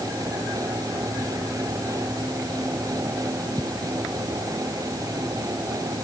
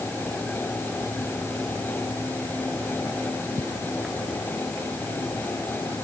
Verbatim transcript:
(no speech)